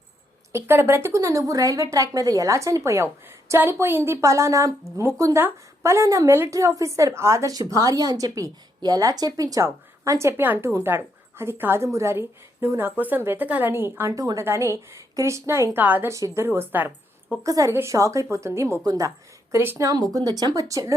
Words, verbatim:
ఇక్కడ బ్రతికున్న నువ్వు రైల్వే ట్రాక్ మీద ఎలా చనిపోయావు? చనిపోయింది పలానా ముకుంద, పలానా మిలిటరీ ఆఫీసర్ ఆదర్శ్ భార్య అని చెప్పి ఎలా చెప్పించావు అని చెప్పి అంటూ ఉంటాడు. అది కాదు మురారి, నువ్వు నా కోసం వెతకాలని అంటూ ఉండగానే కృష్ణ ఇంకా ఆదర్శ్ ఇద్దరు వస్తారు. ఒక్కసారిగా షాక్ అయిపోతుంది ముకుంద. కృష్ణ ముకుంద చెంప చెల్లు